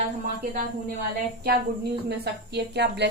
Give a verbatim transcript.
धमाकेदार होने वाला है, क्या गुड न्यूज मिल सकती है, क्या ब्लेसिंग